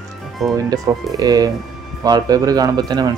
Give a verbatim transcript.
അപ്പോൾ ഇതിൻ്റെ പ്രൊഫൈ വാൾപേപ്പർ കാണുമ്പോൾ തന്നെ മനസ്സിലാവും